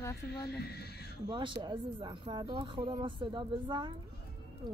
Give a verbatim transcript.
رفیق باشه عزیزم، فردا خودم صدا بزن